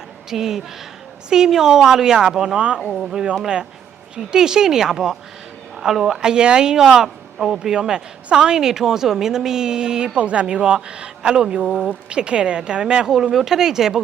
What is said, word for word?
ဒီစီမျောသွားလို့ရပါတော့ဟိုဘယ်လိုပြောမလဲဒီတိရှိနေရပေါ့အဲ့လိုအရင်တော့ဟိုဘယ်လိုပြောမလဲစောင်းရင်နေထွန်းဆိုမင်းသမီးပုံစံမျိုးတော့အဲ့လိုမျိုးဖြစ်ခဲ့တယ်ဒါပေမဲ့ဟိုလိုမျိုးထက်ထိတ်ကျဲပုံ